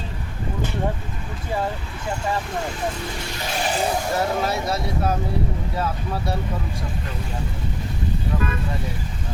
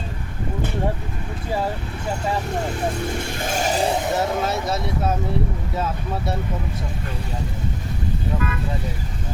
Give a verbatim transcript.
पुढची दिशा काय असणार आहे? जर नाही झाली तर आम्ही उद्या आत्मदान करू शकतो या गृहमंत्रालयात.